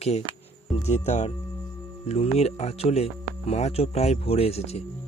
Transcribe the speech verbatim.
যে তার লুঙ্গির আঁচলে মাছও প্রায় ভরে এসেছে।